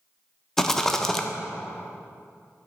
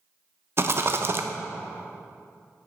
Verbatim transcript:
(no speech)